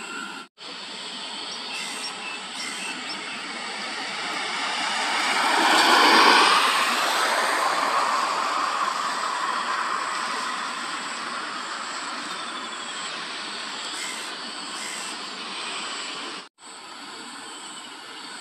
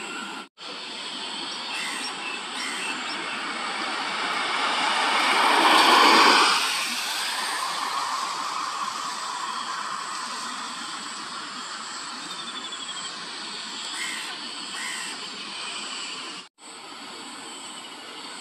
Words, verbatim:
(no speech)